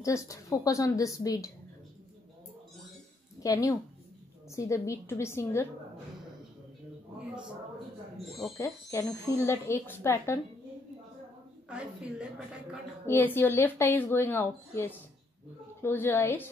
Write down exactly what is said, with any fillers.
Just focus on this bead. Can you see the bead to be single? Yes. Okay. Can you feel that X pattern? I feel it, but I can't hold. Yes, your left eye is going out. Yes. Close your eyes.